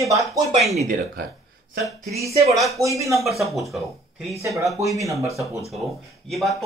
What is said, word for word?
बाद कोई पॉइंट नहीं दे रखा है सर, थ्री से बड़ा कोई भी नंबर सपोज करो, थ्री से बड़ा कोई भी नंबर सपोज करो, ये बात तो